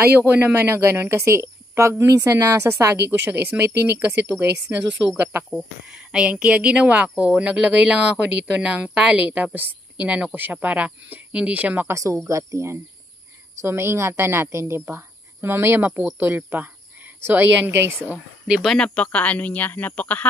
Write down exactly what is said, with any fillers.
ayoko naman na ganun kasi pag minsan nasasagi ko siya guys, may tinik kasi to guys, nasusugat ako. Ayan, kaya ginawa ko, naglagay lang ako dito ng tali, tapos inano ko siya para hindi siya makasugat. Yan. So, maingatan natin, diba? So, mamaya maputol pa. So, ayan guys, oh. Diba, napaka ano niya, napaka